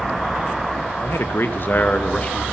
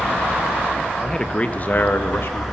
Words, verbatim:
I had a great desire, the restaurant